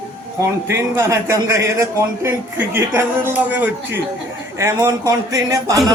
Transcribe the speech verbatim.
content বানাইতে আমরা এর কন্টেন্ট ক্রিকেটারের লগে হচ্ছি, এমন কন্টেন্টে বানা